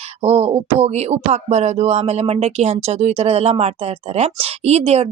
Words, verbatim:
ಉಪ್ಪು ಹೋಗಿ ಉಪ್ಪು ಹಾಕಿ ಬರೋದು ಆಮೇಲೆ ಮಂಡಕ್ಕಿ ಹಂಚೋದು ಈ ಥರದ್ದೆಲ್ಲ ಮಾಡ್ತಾ ಇರ್ತಾರೆ. ಈ ದೇವ್ರ